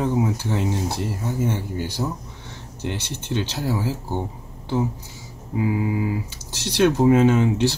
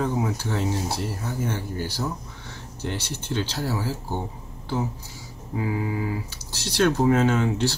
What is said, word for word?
프래그먼트가 있는지 확인하기 위해서 이제 씨티를 촬영을 했고, 또 음, 씨티를 보면은 리스